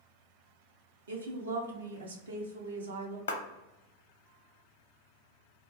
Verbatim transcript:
If you loved me as faithfully as I loved you,